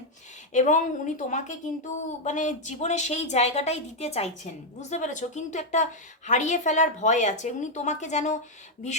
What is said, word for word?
এবং উনি তোমাকে কিন্তু মানে জীবনে সেই জায়গাটাই দিতে চাইছেন, বুঝতে পেরেছো? কিন্তু একটা হারিয়ে ফেলার ভয় আছে। উনি তোমাকে যেন ভীষণ